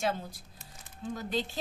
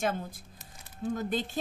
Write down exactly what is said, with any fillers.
চামচ দেখে